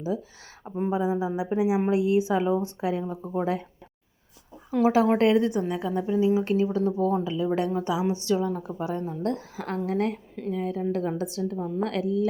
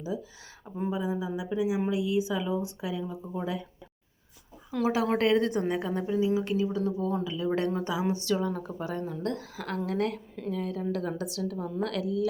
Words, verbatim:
അപ്പം പറയുന്നുണ്ട് എന്നാൽ പിന്നെ നമ്മൾ ഈ സ്ഥലവും കാര്യങ്ങളൊക്കെ കൂടെ അങ്ങോട്ടും അങ്ങോട്ട് എഴുതി തന്നേക്കാം, എന്നാൽ പിന്നെ നിങ്ങൾക്ക് ഇനി ഇവിടുന്ന് പോകണ്ടല്ലോ, ഇവിടെ അങ്ങ് താമസിച്ചോളാം എന്നൊക്കെ പറയുന്നുണ്ട്. അങ്ങനെ രണ്ട് കണ്ടസ്റ്റൻറ്റ് വന്ന് എല്ലാ